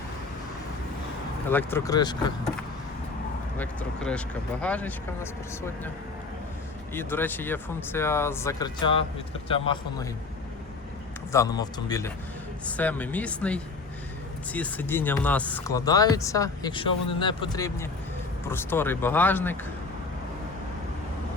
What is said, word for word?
Електрокришка. Електрокришка багажничка у нас присутня. І, до речі, є функція закриття, відкриття маху ноги в даному автомобілі. Семимісний. Ці сидіння в нас складаються, якщо вони не потрібні. Просторий багажник.